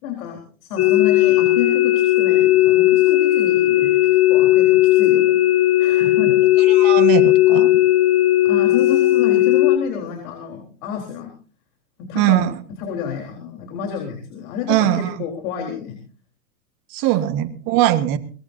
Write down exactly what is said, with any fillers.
なんかさ、そんなに悪役がきつくないんだけどさ、昔のディズニー見ると結構悪役きついよね。リトルマーメイドとか。あ、そうそうそう、リトルマーメイドのなんかあの、アースラ、タコ、タコじゃない、あの、なんか魔女のやつ。あれとか結構怖いよね。そうだね。怖いね。